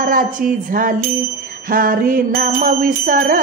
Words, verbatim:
हाराची झाली हरी नाम विसर